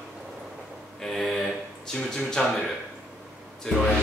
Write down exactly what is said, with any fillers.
えー、ちむちむチャンネルゼロえん